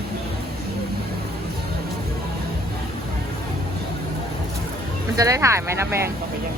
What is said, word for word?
มันจะได้ถ่ายไหมนะแบง